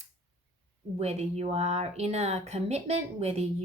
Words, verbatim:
whether you are in a commitment, whether